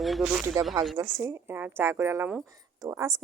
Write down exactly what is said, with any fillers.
কিন্তু রুটিটা ভাজতেছি আর চা করে এলাম। তো আজকে